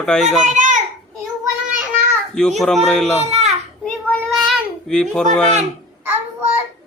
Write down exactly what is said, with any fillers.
Tiger. U for umbrella. V for van.